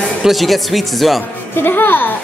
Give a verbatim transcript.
Plus you get sweets as well. Did it hurt?